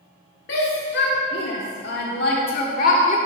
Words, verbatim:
mister Penis, I'd like to wrap you